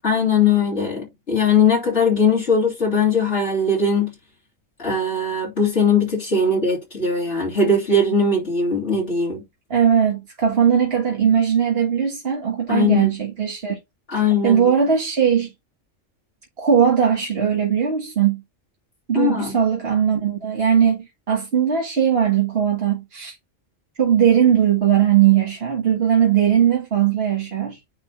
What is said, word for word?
Aynen öyle. Yani ne kadar geniş olursa bence hayallerin eee, bu senin bir tık şeyini de etkiliyor yani. Hedeflerini mi diyeyim, ne diyeyim. Evet, kafanda ne kadar imajine edebilirsen o kadar Aynen. gerçekleşir. Ve bu Aynen. arada şey, kova da aşırı öyle, biliyor musun? Aa, Duygusallık anlamında. Yani aslında şey vardır kovada. Çok derin duygular hani yaşar. Duygularını derin ve fazla yaşar.